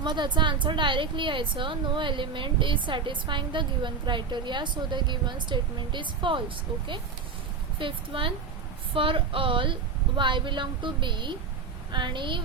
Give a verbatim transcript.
मग त्याचा answer directly यायचं, no element is satisfying the given criteria so the given statement is false. Okay. Fifth one, for all Y belong to be आणि